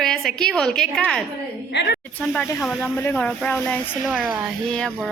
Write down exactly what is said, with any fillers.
আছে কি হল cake cut ৰিসেপশন party খাব যাম বুলি ঘৰৰ পৰা ওলাই আহিছিলো আৰু আহি